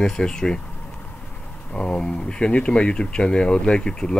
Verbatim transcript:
necessary. Um, if you're new to my YouTube channel, I would like you to like